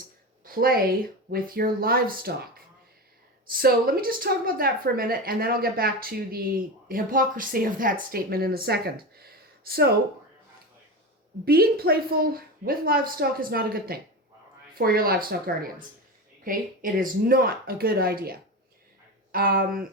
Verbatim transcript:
play with your livestock. So let me just talk about that for a minute, and then I'll get back to the hypocrisy of that statement in a second. So being playful with livestock is not a good thing for your livestock guardians. Okay? It is not a good idea. Um,